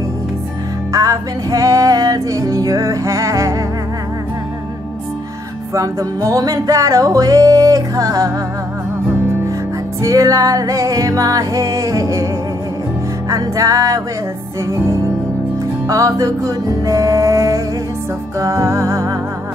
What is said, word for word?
I've been held in your hands from the moment that I wake up until I lay my head, and I will sing of the goodness of God.